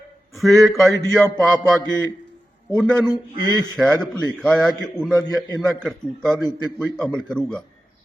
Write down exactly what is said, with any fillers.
Fake ਆਈਡੀਆਂ ਪਾ ਪਾ ਕੇ ਉਹਨਾਂ ਨੂੰ ਇਹ ਸ਼ਾਇਦ ਭੁਲੇਖਾ ਆ ਕਿ ਉਹਨਾਂ ਦੀਆਂ ਇਹਨਾਂ ਕਰਤੂਤਾਂ ਦੇ ਉੱਤੇ ਕੋਈ ਅਮਲ ਕਰੂਗਾ।